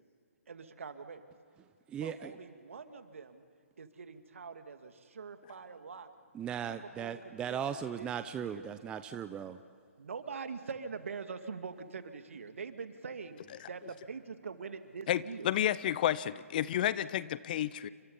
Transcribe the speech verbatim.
and the Chicago Bears. Yeah. But only one of them is getting touted as a surefire lock. Nah, that that also is not true. That's not true, bro. Nobody's saying the Bears are a Super Bowl contender this year. They've been saying that the Patriots could win it this hey, year. Hey, let me ask you a question. If you had to take the Patriots